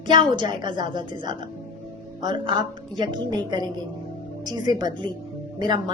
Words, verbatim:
क्या हो जाएगा ज्यादा से ज्यादा। और आप यकीन नहीं करेंगे, चीजें बदली, मेरा